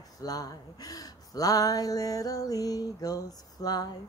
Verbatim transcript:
fly, fly, little eagles, fly.